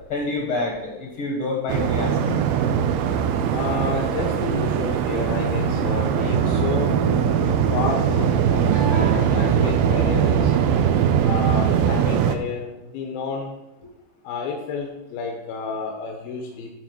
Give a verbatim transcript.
Send you back if you don't mind me asking. Uh, just the usual fear, I guess, uh, being so far from home and language barriers, uh, family, the non, uh, it felt like uh, a huge leap.